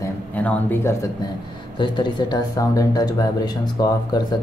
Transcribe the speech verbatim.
हैं, या ऑन भी कर सकते हैं। तो इस तरीके से touch sound and touch vibrations को ऑफ कर सकते हैं।